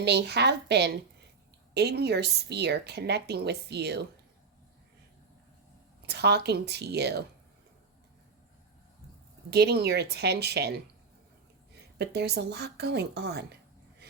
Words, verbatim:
they have been in your sphere, connecting with you, talking to you, getting your attention. But there's a lot going on.